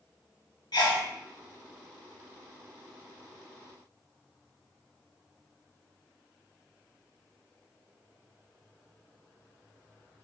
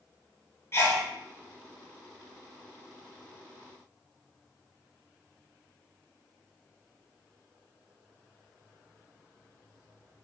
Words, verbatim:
(no speech)